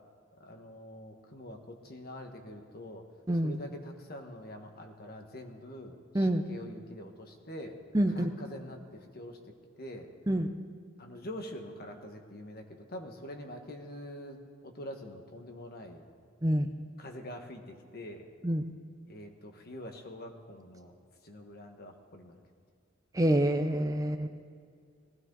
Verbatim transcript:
あの雲はこっちに流れてくると、うん、それだけたくさんの山あるから、全部湿うん、気を雪で落として、うん、うん、空っ風になって吹き下ろしてきて、うん。あの上州の空っ風って有名だけど、多分それに負けず劣らずのとんでもないうん、風が吹いてきて、うん。えーと、冬は小学校の土のグラウンドは埃まみれ。へえ。